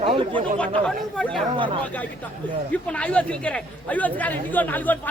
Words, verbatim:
இப்ப நான் ஐவத்து இருக்கிறேன் ஐவத்துக்காரன் இன்னைக்கு நாலு கோடி